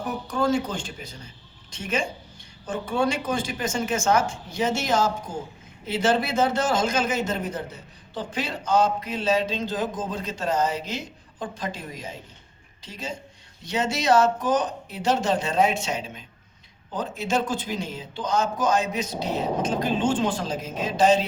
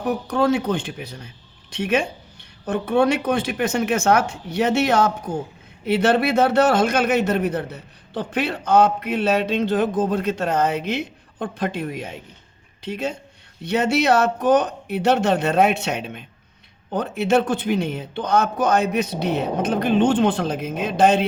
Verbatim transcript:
आपको chronic constipation है, ठीक है। और क्रोनिक कॉन्स्टिपेशन के साथ यदि आपको इधर भी दर्द है और हल्का हल्का इधर भी दर्द है तो फिर आपकी लैट्रिन जो है गोबर की तरह आएगी और फटी हुई आएगी, ठीक है। यदि आपको इधर दर्द है राइट साइड में और इधर कुछ भी नहीं है तो आपको आई बी एस डी है, मतलब कि लूज मोशन लगेंगे, डायरिया